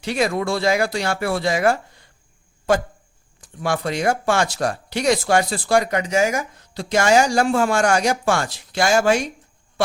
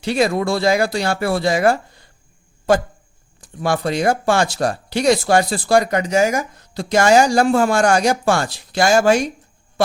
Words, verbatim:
ठीक है, रूट हो जाएगा तो यहाँ पे हो जाएगा माफ करिएगा पाँच का, ठीक है, स्क्वायर से स्क्वायर कट जाएगा तो क्या आया, लंब हमारा आ गया पाँच, क्या आया भाई